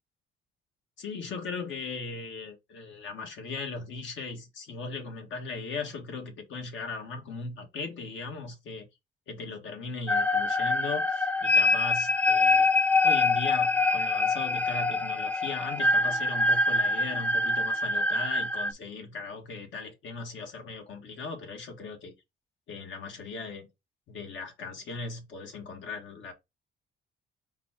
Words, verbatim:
Sí, yo creo que la mayoría de los D Js, si vos le comentás la idea, yo creo que te pueden llegar a armar como un paquete, digamos, que, que te lo termine incluyendo y capaz, eh, hoy en día, con lo avanzado que está la tecnología, antes capaz era un poco la idea, era un poquito más alocada y conseguir karaoke de tales temas iba a ser medio complicado, pero ahí yo creo que en la mayoría de, de las canciones podés encontrar la